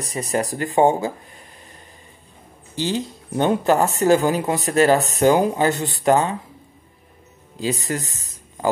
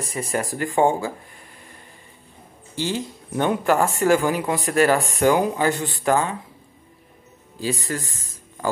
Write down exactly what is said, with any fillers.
esse excesso de folga e não está se levando em consideração ajustar esses